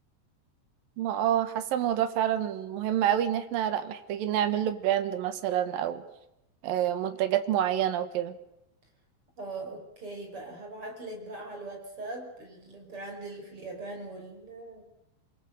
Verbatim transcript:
ما اه حاسه الموضوع فعلا مهم قوي، ان احنا لا محتاجين نعمل له براند مثلا، او آه، منتجات معينه وكده. اه اوكي بقى، هبعتلك بقى على الواتساب البراند اللي في اليابان